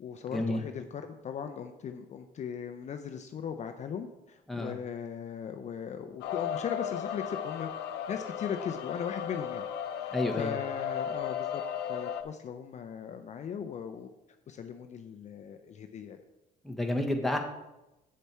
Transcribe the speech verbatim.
وصورت جميل. وحيد القرن طبعا، قمت قمت منزل الصورة وبعتها لهم. و... اه. و... وك- مش انا بس على فكرة اللي كسبت، هم ناس كتيرة كسبوا، انا واحد منهم يعني. ايوه ف ايوه. اه بالظبط، فتواصلوا هم معايا و... وسلموني ال... الهدية يعني. ده جميل جدا.